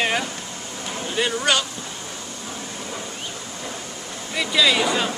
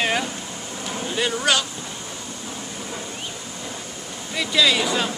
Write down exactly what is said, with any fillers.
A little rough. Let me tell you something.